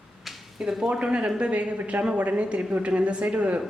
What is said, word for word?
இதை போட்டோன்னே ரொம்ப வேக விட்டுறாமல் உடனே திருப்பி விட்டுருங்க. இந்த சைடு